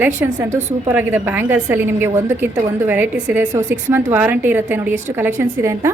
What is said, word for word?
Collections ಅಂತೂ super ಆಗಿದೆ. ಬ್ಯಾಂಗಲ್ಸಲ್ಲಿ ನಿಮಗೆ ಒಂದಕ್ಕಿಂತ ಒಂದು ವೆರೈಟೀಸ್ ಇದೆ. ಸೊ ಸಿಕ್ಸ್ ಮಂತ್ ವಾರಂಟಿ ಇರುತ್ತೆ. ನೋಡಿ ಎಷ್ಟು ಕಲೆಕ್ಷನ್ಸ್ ಇದೆ ಅಂತ.